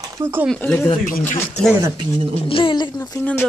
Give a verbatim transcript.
Men kom, lägg den här pinnen, lägg den här pinnen under. Lägg, lägg den här pinnen där.